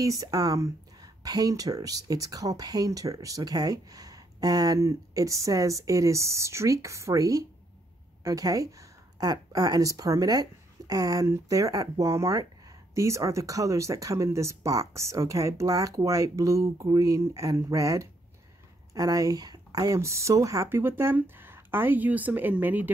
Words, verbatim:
These um, painters, it's called Painters, okay? And it says it is streak-free, okay? At, uh, and it's permanent. And they're at Walmart. These are the colors that come in this box, okay? Black, white, blue, green, and red. And I, I am so happy with them. I use them in many different